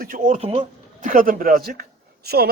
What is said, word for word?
Ortumu tıkadım birazcık. Sonra